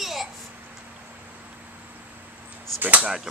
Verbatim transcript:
Spectacular.